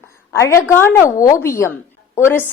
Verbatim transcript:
அழகான ஓவியம். ஒரு